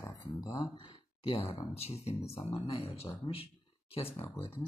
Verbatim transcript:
tarafında diagram çizdiğimiz zaman ne olacakmış? Kesme kuvvetimiz